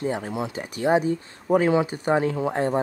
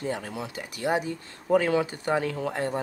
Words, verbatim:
اثنين ريمونت اعتيادي، والريمونت الثاني هو أيضا